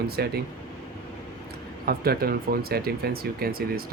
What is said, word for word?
Phone setting. After turn phone setting, friends, you can see this